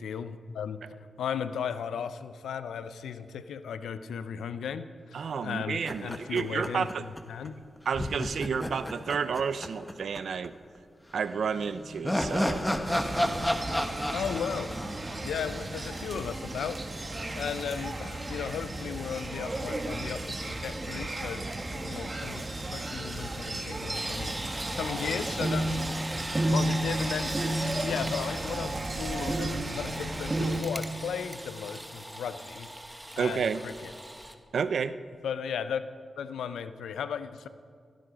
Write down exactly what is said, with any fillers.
deal. Um, I'm a diehard Arsenal fan. I have a season ticket. I go to every home game. Oh um, man, you're, you're about the, I was going to say you're about the third Arsenal fan I I've run into. So. Oh well, yeah, there's a few of us about, and um, you know, hopefully we're on the other on the upper trajectory. So coming years, so that's positive, and then yeah, but I want to. What I played the most was rugby. Okay. And cricket. Okay. But uh, yeah, that, those are my main three. How about you?